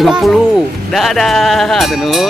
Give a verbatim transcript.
lima puluh. Dadah, tuh.